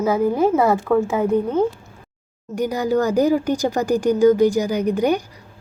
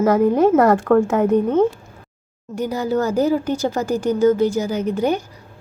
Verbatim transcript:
ನಾನಿಲ್ಲಿ ನಾದ್ಕೊಳ್ತಾ ಇದ್ದೀನಿ. ದಿನಾಲೂ ಅದೇ ರೊಟ್ಟಿ ಚಪಾತಿ ತಿಂದು ಬೇಜಾರಾಗಿದ್ದರೆ